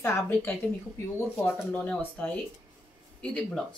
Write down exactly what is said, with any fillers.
Fabric అయితే మీకు pure కాటన్లోనే వస్తాయి. ఇది బ్లౌజ్.